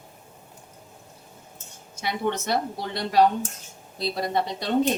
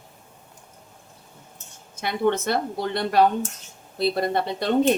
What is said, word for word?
छान थोडंसं golden brown होईपर्यंत आपल्याला तळून घ्यायचं.